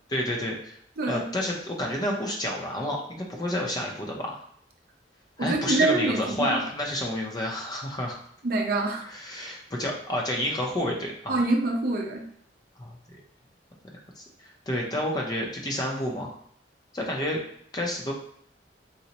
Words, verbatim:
对对对，呃，对，但是我感觉那个故事讲完了，应该不会再有下一部的吧？哎，我觉得不是这个名字，挺在理坏了，那是什么名字呀？哪个啊？不叫啊，叫银河护卫队哦，啊银河护卫队。啊，对，对，但我感觉就第三部嘛，再感觉该死都